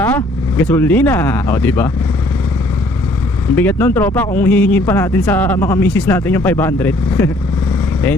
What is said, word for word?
gasolina. O, diba? Ang bigat nun, tropa, kung hihingin pa natin sa mga misis natin yung five hundred.